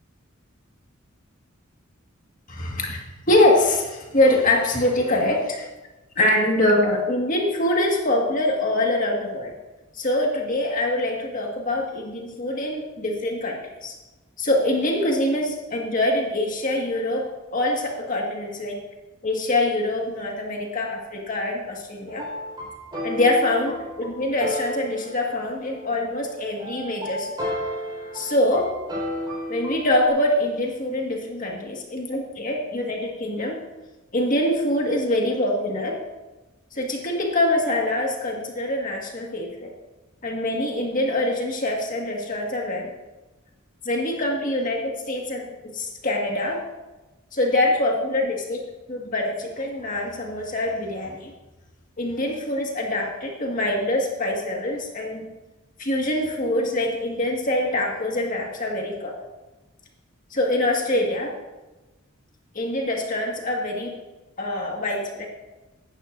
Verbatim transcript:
Yes, you're absolutely correct. And uh, Indian food is popular all around the world. So today I would like to talk about Indian food in different countries. So Indian cuisine is enjoyed in Asia, Europe, all sub- continents like Asia, Europe, North America, Africa, and Australia. And they are found, Indian restaurants and dishes are found in almost every major city. So when we talk about Indian food in different countries, in U K, United Kingdom, Indian food is very popular. So chicken tikka masala is considered a national favorite, and many Indian origin chefs and restaurants are well. When we come to United States and Canada, so their popular dishes include butter chicken, naan, samosa, and biryani. Indian food is adapted to milder spice levels, and fusion foods like Indian style tacos and wraps are very common. So in Australia, Indian restaurants are very uh, widespread.